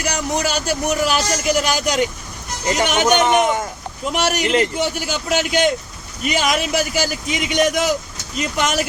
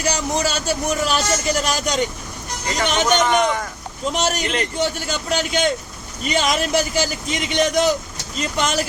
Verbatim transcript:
మూడు అంతే మూడు రాష్ట్రాలకు వెళ్ళి రహదారి ఈ రహదారిలో సుమారు ఎనిమిది కోట్లకు అప్పడానికే ఈ ఆర్ఎంపీ అధికారులకు తీరిక లేదు. ఈ పాలక